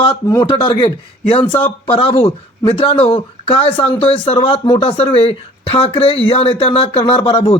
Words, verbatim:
मोठं टार्गेट यांचा पराभव. मित्रांनो काय सांगतोय सर्वात मोठा सर्वे, ठाकरे या नेत्यांना करणार पराभूत.